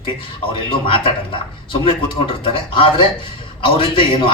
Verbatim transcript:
ಅವರೆಲ್ಲೂ ಮಾತಾಡಲ್ಲ, ಸುಮ್ಮನೆ ಕೂತ್ಕೊಂಡಿರ್ತಾರೆ. ಆದರೆ ಅವರಿಂದ ಏನು